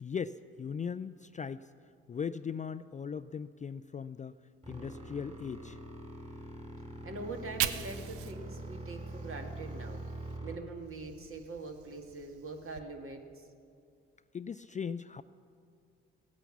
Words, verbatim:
Yes, union strikes, wage demand, all of them came from the industrial age. And over time, it led to things we take for granted now: minimum wage, safer workplaces, work hour limits. It is strange how